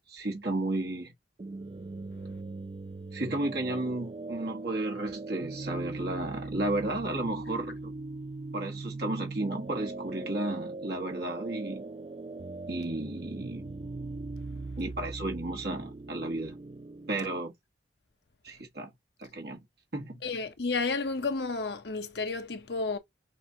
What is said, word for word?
sí está muy, sí está muy cañón no poder, este, saber la, la verdad. A lo mejor para eso estamos aquí, ¿no? Para descubrir la, la verdad y, y, y para eso venimos a, a la vida. Pero sí está, está cañón. Eh, ¿y hay algún como misterio tipo